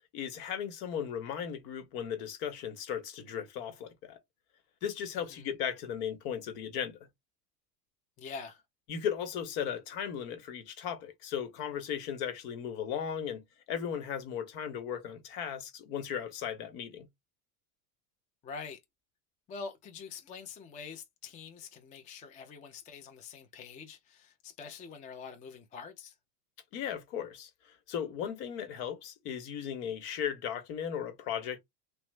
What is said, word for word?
is having someone remind the group when the discussion starts to drift off like that. This just helps you Mhm. get back to the main points of the agenda. Yeah. You could also set a time limit for each topic so conversations actually move along and everyone has more time to work on tasks once you're outside that meeting. Right. Well, could you explain some ways teams can make sure everyone stays on the same page, especially when there are a lot of moving parts? Yeah, of course. So, one thing that helps is using a shared document or a project